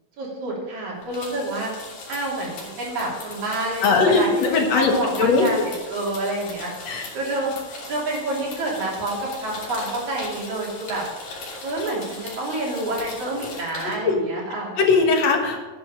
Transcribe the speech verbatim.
สุด ๆ ค่ะ คือรู้สึกว่า อ้าว เหมือนฉันเป็นแบบคนบ้าเลยอเา นาะ เวลาที่ไม่เป็นไร จะบอกว่ายาเสพติด เออ อะไรอย่างเงี้ย คือเรา เราเป็นคนที่เกิดมาพร้อมกับความ ความเข้าใจนี้เลย คือแบบ เออ เหมือนฉันจะต้องเรียนรู้อะไรเพิ่มอีกนะ อะไรอย่างเงี้ยค่ะ ก็ดีนะคะ